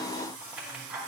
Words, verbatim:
(no speech)